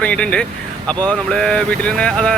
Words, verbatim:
തുടങ്ങിയിട്ടുണ്ട്. അപ്പോൾ നമ്മൾ വീട്ടിൽ നിന്ന് അത്